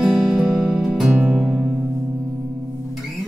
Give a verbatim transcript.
(no speech)